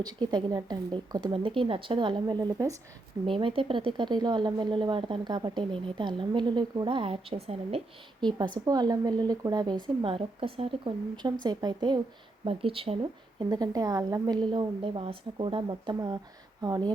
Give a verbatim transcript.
రుచికి తగినట్టు అండి. కొద్దిమందికి నచ్చదు అల్లం వెల్లుల్లి పేస్ట్. మేమైతే ప్రతి కర్రీలో అల్లం వెల్లుల్లి వాడతాను కాబట్టి నేనైతే అల్లం వెల్లుల్లి కూడా యాడ్ చేశానండి. ఈ పసుపు అల్లం వెల్లుల్లి కూడా వేసి మరొక్కసారి కొంచెం సేపు అయితే మగ్గించాను. ఎందుకంటే ఆ అల్లం వెల్లుల్లిలో ఉండే వాసన కూడా మొత్తం ఆనియన్